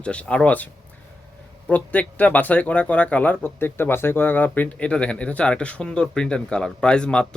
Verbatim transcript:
আরও আছে, প্রত্যেকটা বাছাই করা করা কালার, প্রত্যেকটা বাছাই করা কালার প্রিন্ট। এটা দেখেন, এটা হচ্ছে আরেকটা সুন্দর প্রিন্ট অ্যান্ড কালার। প্রাইস মাত্র